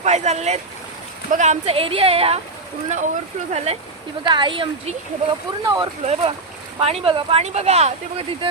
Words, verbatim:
पाय चाललेत बघा. आमचा एरिया आहे हा पूर्ण ओव्हरफ्लो झालाय. ही बघा आई आमची, हे बघा पूर्ण ओव्हरफ्लो आहे बघा. पाणी बघा, पाणी बघा, ते बघा तिथे